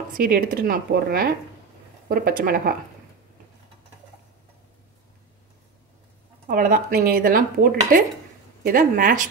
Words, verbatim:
Seed எடுத்துகிட்டு நான் போடுறேன். ஒரு பச்சை மிளகாய், அவ்வளோதான். நீங்கள் இதெல்லாம் போட்டுட்டு இதை மேஷ்